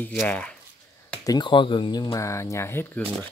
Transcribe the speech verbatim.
gà. Tính kho gừng nhưng mà nhà hết gừng rồi.